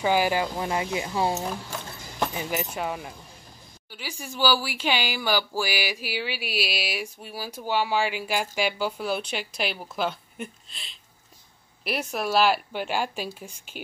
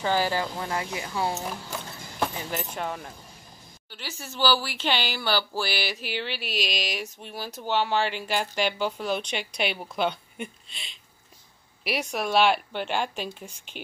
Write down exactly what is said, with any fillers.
Try it out when I get home and let y'all know. So this is what we came up with. Here it is. We went to Walmart and got that buffalo check tablecloth. It's a lot, but I think it's cute.